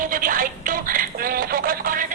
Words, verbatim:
যদি আরেকটু ফোকাস করা